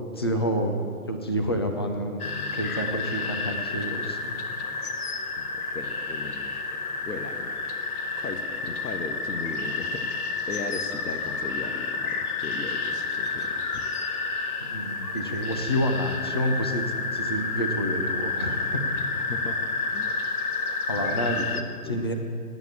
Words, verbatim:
之后有机会的话呢，可以再回去看看那些游戏。对，我们未来快很快的进入那个 A I 的时代，工作越来越快，就越来越时间可以。嗯，的确，我希望啊，希望不是只是越做越多。好了，那今天。